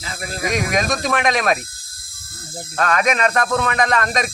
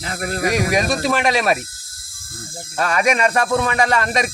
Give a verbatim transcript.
వెల్దుర్తి మండలే మరి. అదే నర్సాపూర్ మండలం అందరికి